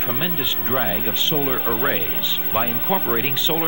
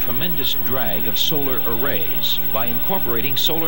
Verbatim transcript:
tremendous drag of solar arrays by incorporating solar